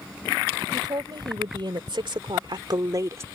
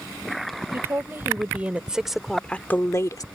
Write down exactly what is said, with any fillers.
He told me he would be in at six o'clock at the latest.